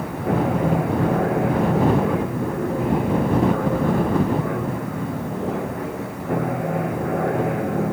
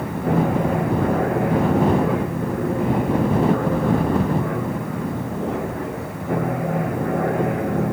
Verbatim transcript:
(no speech)